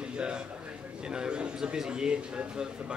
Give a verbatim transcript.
And, uh, you know, it was a busy year for, for, for both.